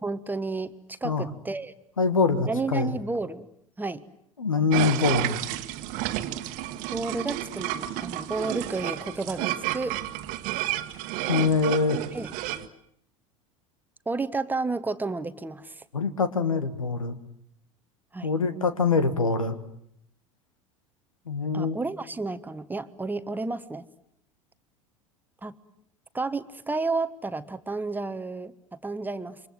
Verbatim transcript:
本当に近くっあて、あ、ハイボールが何々近い。ボール。はい。何々ボール。ボールがつくもの。あの、ボールという言葉がつく。えー、はい。折りたたむこともできます。折りたためるボール。はい。折りたためるボール。えあ、ー、折れはしないかな。いや、折り、折れますね。た、使い、使い終わったら畳んじゃう、畳んじゃいます。